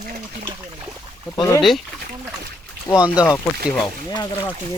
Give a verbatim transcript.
কত দি পনেরো করতে পাও